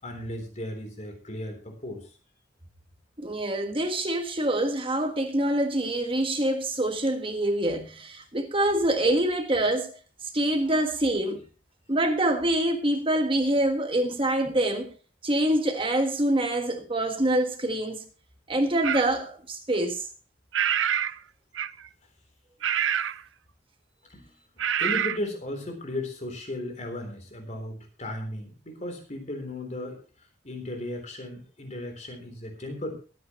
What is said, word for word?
unless there is a clear purpose. Yeah, this shift shows how technology reshapes social behavior because elevators stayed the same, but the way people behave inside them changed as soon as personal screens entered the space. Elevators also create social awareness about timing because people know the interaction interaction is a temporary.